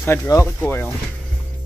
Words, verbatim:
hydraulic oil.